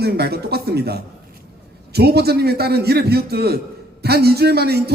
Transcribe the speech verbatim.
말과 똑같습니다. 조 후보자님의 딸은 이를 비웃듯 단 이 주일 만에 인터